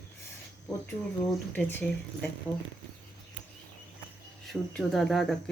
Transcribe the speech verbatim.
প্রচুর রোদ উঠেছে, দেখো সূর্য দাদা দেখে